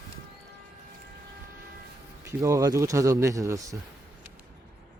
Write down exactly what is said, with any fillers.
비가 와가지고 젖었네, 젖었어.